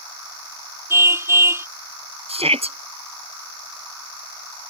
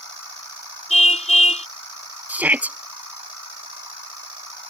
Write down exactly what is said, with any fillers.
Shit.